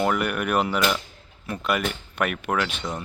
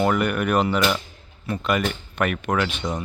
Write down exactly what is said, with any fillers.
മുകളിൽ ഒരു ഒന്നര മുക്കാൽ പൈപ്പ് കൂടെ അടിച്ചതാണ്.